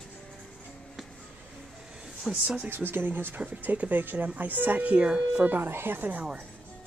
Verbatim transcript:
When Sussex was getting his perfect take of H and M, I sat here for about a half an hour.